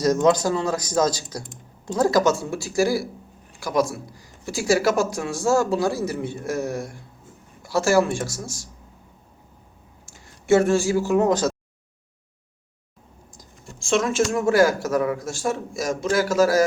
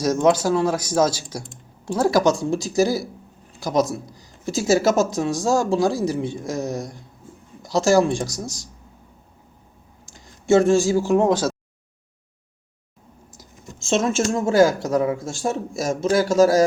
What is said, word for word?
varsayılan olarak size açıktı. Bunları kapatın. Bu tikleri kapatın. Bu tikleri kapattığınızda bunları indirmeye e, hatayı almayacaksınız. Gördüğünüz gibi kuruluma başladı. Sorunun çözümü buraya kadar arkadaşlar. E, buraya kadar eğer